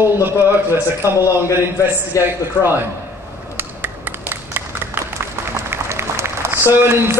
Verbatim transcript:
Call the burglar to come along and investigate the crime. So an